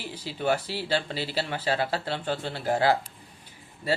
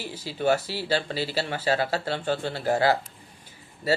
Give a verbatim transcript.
situasi dan pendidikan masyarakat dalam suatu negara.